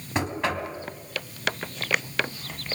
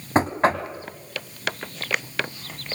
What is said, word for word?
(no speech)